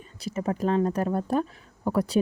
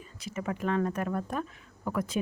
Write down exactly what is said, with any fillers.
చిట్టపట్ల అన్న తర్వాత ఒక చిన్న